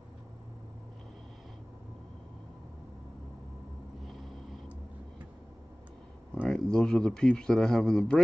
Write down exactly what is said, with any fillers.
All right, those are the peeps that I have in the brain.